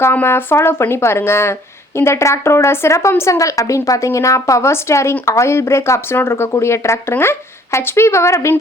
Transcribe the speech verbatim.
மறக்காமல் ஃபாலோ பண்ணி பாருங்கள். இந்த டிராக்டரோட சிறப்பம்சங்கள் அப்படின்னு பார்த்தீங்கன்னா பவர் ஸ்டேரிங், ஆயில் பிரேக் ஆப்ஷனோடு இருக்கக்கூடிய டிராக்டருங்க. ஹெச்பி பவர் அப்படின்னு